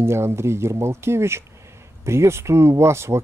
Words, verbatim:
Меня Андрей Ермолкевич. Приветствую вас в